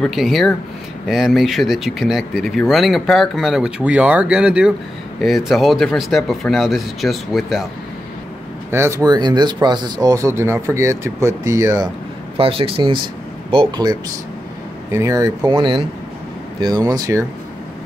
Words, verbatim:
lubricant here and make sure that you connect it. If you're running a power commando, which we are going to do, it's a whole different step, but for now this is just without. As we're in this process, also do not forget to put the uh, five sixteenths bolt clips in here. I put one in, the other one's here.